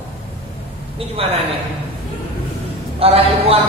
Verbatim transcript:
Ini gimana nih? Para ilmuwan